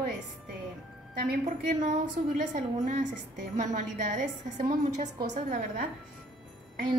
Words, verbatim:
este, también por qué no subirles algunas este, manualidades. Hacemos muchas cosas, la verdad. En